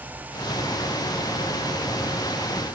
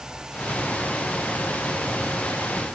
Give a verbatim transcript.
(no speech)